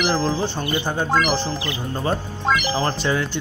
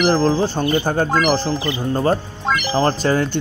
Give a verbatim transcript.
বলবো সঙ্গে থাকার জন্য অসংখ্য ধন্যবাদ। আমার চ্যানেলটি